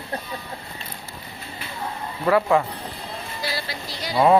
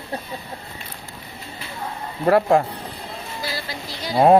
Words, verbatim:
Berapa? delapan tiga. Oh.